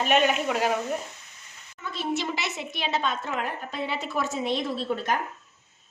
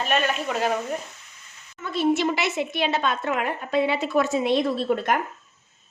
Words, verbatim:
നല്ലപോലെ ഇളക്കി കൊടുക്കാം. നമുക്ക് നമുക്ക് ഇഞ്ചി മുട്ടായി സെറ്റ് ചെയ്യേണ്ട പാത്രമാണ്. അപ്പോൾ ഇതിനകത്ത് കുറച്ച് നെയ്യ് തൂക്കി കൊടുക്കാം.